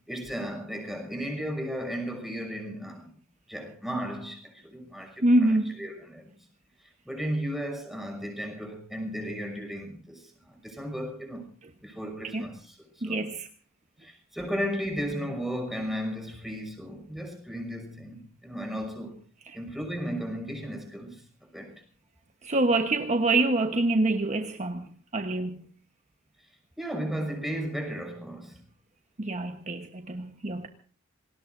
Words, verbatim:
It's uh, like uh, in India we have end of year in uh, Ja- March, actually March April financial Mm-hmm. year ends. But in U S uh, they tend to end their year during this uh, December, you know, before Okay. Christmas. So, so Yes. so currently there's no work and I'm just free, so just doing this thing, you know, and also improving my communication skills a bit. So, were you, or were you working in the U S firm earlier? Yeah, because the pay is better, of course. Yeah, it pays better. Yeah.